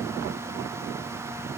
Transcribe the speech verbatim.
(no speech)